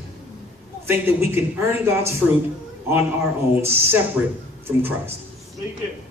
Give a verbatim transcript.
think that we can earn God's fruit on our own, separate from Christ.